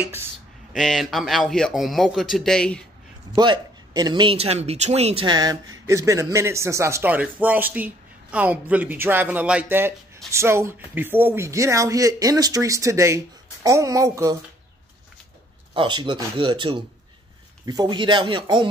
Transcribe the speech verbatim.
And I'm out here on Mocha today. But in the meantime, in between time, it's been a minute since I started Frosty. I don't really be driving it like that. So before we get out here in the streets today on Mocha, oh, she looking good too. Before we get out here on